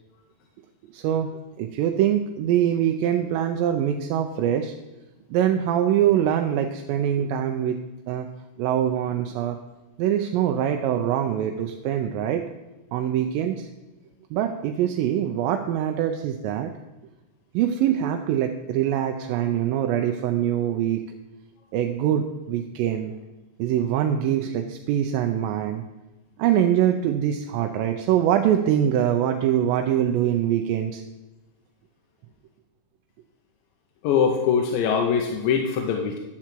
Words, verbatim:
So, if you think the weekend plans are mix of rest, then how you learn like spending time with uh, loved ones, or there is no right or wrong way to spend right on weekends. But if you see, what matters is that you feel happy, like relaxed, and you know ready for new week. A good weekend is the one gives like peace and mind and enjoy to this hot, right? So what do you think, uh, what you what you will do in weekends? Oh, of course, I always wait for the week